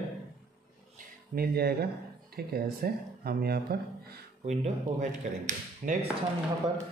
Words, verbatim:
मिल जाएगा। ठीक है, ऐसे हम यहाँ पर विंडो प्रोवाइड करेंगे। नेक्स्ट हम यहाँ पर